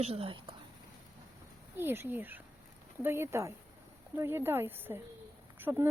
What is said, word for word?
Лайка. Їж, їж. Доїдай. Доїдай все. Щоб не